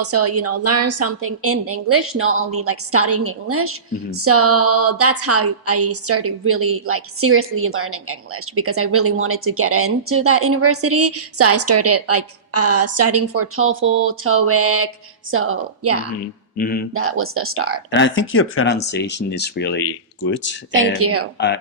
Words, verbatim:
also, you know, learn something in English, not only like studying English. Mm-hmm. So that's how I started really like seriously learning English, because I really wanted to get into that university. So I started like uh, studying for TOEFL, TOEIC. So yeah, mm-hmm. Mm-hmm. that was the start. And I think your pronunciation is really good. Thank and, you. Uh,